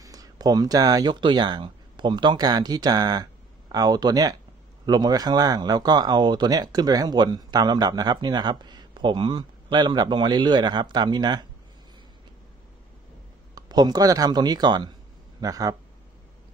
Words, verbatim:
ผมจะยกตัวอย่างผมต้องการที่จะเอาตัวเนี้ยลงมาไว้ข้างล่างแล้วก็เอาตัวเนี้ยขึ้นไปไว้ข้างบนตามลำดับนะครับนี่นะครับผมไล่ลำดับลงมาเรื่อยๆนะครับตามนี้นะผมก็จะทำตรงนี้ก่อนนะครับ